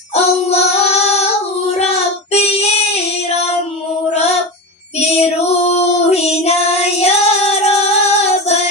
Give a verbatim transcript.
Allahu Rabbi Rammu Rabbi Ruhina ya